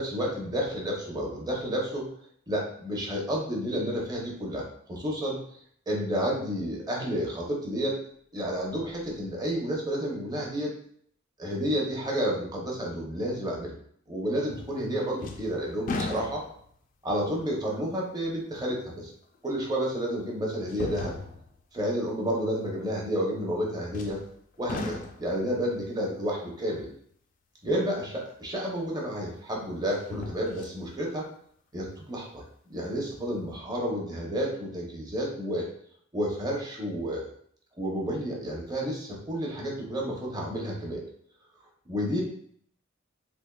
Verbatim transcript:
نفس الوقت الدخل نفسه برضه، الدخل نفسه لأ، مش هيقضّي الليلة اللي أنا فيها دي كلّها، خصوصًا إن عندي أهل خطيبتي ديّة يعني عندهم حتّة إن أي مناسبة لازم يجيبوا لها هدية، هدية دي حاجة مقدسة عندهم، لازم أعملها، ولازم تكون هدية برضه كبيرة، لإنهم بصراحة على طول بيقارنوها ببنت خالتها مثلًا، كل شوية مثلًا لازم أجيب مثلًا هدية دهب، في عيد الأم برضه لازم أجيب لها هدية وأجيب لمامتها هدية وهكذا، يعني ده بند كده لوحده كامل. غير بقى الشقة، الشقة موجودة معايا الحمد لله كُلّه تمام، بس مشكلتها هي الطوب الأحمر، يعني لسه فاضل محارة ودهانات وتجهيزات و وفرش و وموبيليا، يعني فيها لسه كل الحاجات دي كلّها المفروض هاعملها كمان، ودي